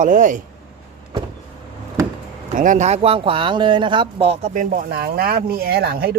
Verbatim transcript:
เลยหนังด้านท้ายกว้างขวางเลยนะครับเบาะก็เป็นเบาะหนังนะมีแอร์หลังให้